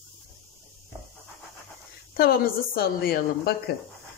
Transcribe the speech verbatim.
Tavamızı sallayalım. Bakın.